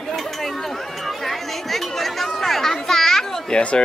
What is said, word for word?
Yes, sir.